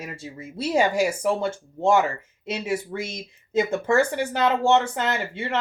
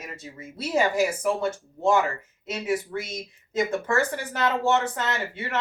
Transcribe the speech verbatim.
energy read. We have had so much water in this read. If the person is not a water sign, if you're not